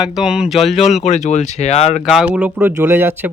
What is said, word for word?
একদম জল জল করে জ্বলছে আর গা গুলো পুরো জ্বলে যাচ্ছে।